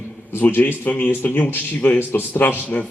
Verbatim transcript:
złodziejstwem i jest to nieuczciwe, jest to straszne.